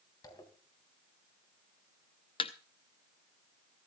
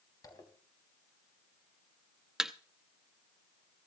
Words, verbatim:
(no speech)